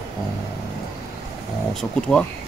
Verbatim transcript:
on, on se côtoie.